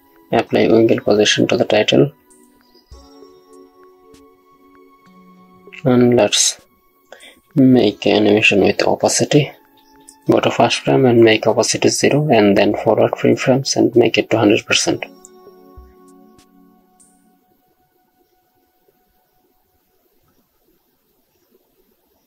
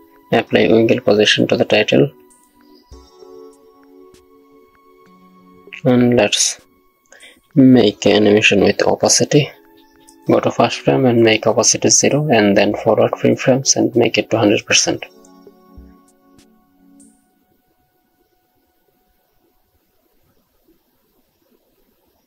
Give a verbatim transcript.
Apply wiggle position to the title, and let's make an animation with opacity. Go to first frame and make opacity zero, and then forward three frames and make it to one hundred percent.